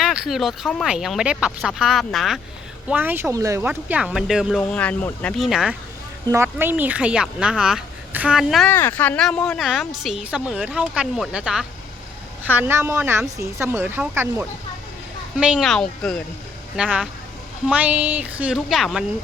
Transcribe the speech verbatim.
คือรถเข้าใหม่ยังไม่ได้ปรับสภาพนะว่าให้ชมเลยว่าทุกอย่างมันเดิมโรงงานหมดนะพี่นะน็อตไม่มีขยับนะคะคานหน้าคานหน้าหม้อน้ำสีเสมอเท่ากันหมดนะจ๊ะคานหน้าหม้อน้ำสีเสมอเท่ากันหมดไม่เงาเกินนะคะไม่คือทุกอย่างมัน